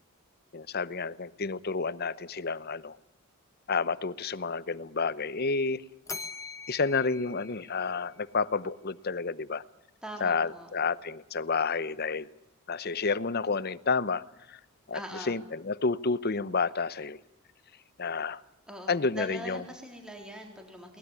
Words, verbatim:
Sinasabi nga natin tinuturuan natin silang ano, ah, matuto sa mga gano'ng bagay, eh, isa na rin yung ano, eh, ah, nagpapabuklod talaga 'di ba, Tama sa sa po. ating sa bahay dahil nashi-share mo na kung ano yung tama at the same Oo. time natututo yung bata sa'yo na Oo, andun na rin dadalhin yung kasi nila 'yan 'pag lumaki.